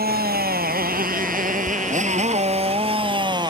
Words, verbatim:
(no speech)